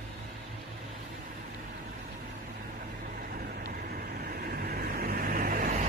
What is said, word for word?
(no speech)